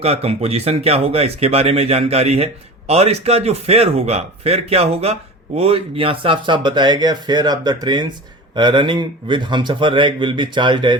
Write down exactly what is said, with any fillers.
का कंपोजिशन क्या होगा इसके बारे में जानकारी है, और इसका जो फेयर होगा, फेयर क्या होगा वो यहाँ साफ साफ बताया गया। Fair of the trains running with Humsafar rack will be charged as